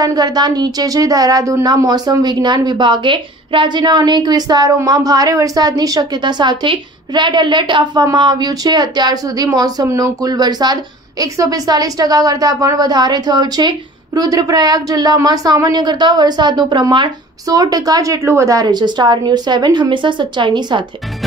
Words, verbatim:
કરતા નીચે છે। દહેરાદૂનના મોસમ વિજ્ઞાન વિભાગે રાજ્યના અનેક વિસ્તારોમાં ભારે વરસાદની શક્યતા સાથે રેડ એલર્ટ આપવામાં આવ્યું છે। અત્યાર સુધી મોસમનો કુલ વરસાદ એકસો પિસ્તાલીસ ટકા કરતાં પણ વધારે થયો છે। રુદ્રપ્રયાગ જિલ્લામાં સામાન્ય કરતાં વરસાદનું પ્રમાણ સો ટકા જેટલું વધારે છે। સ્ટાર ન્યૂઝ સેવન હંમેશા સચ્ચાઈની સાથે।